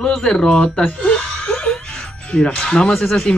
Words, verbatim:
los derrotas. Mira, nada más es así.